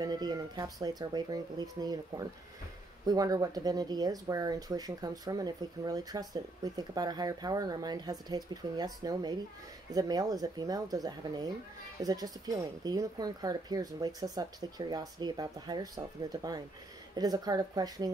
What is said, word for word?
divinity and encapsulates our wavering beliefs in the unicorn. We wonder what divinity is, where our intuition comes from, and if we can really trust it. We think about our higher power, and our mind hesitates between yes, no, maybe. Is it male? Is it female? Does it have a name? Is it just a feeling? The unicorn card appears and wakes us up to the curiosity about the higher self and the divine. It is a card of questioning